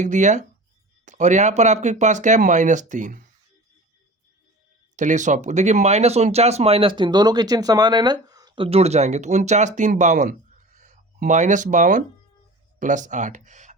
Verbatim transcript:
लिख दिया और यहाँ पर आपके पास क्या है माइनस तीन। चलिए सॉल्व को देखिए, माइनस उनचास माइनस तीन दोनों के चिन्ह समान है ना, तो जुड़ जाएंगे। तो उनचास तीन बावन, माइनस बावन प्लस आठ।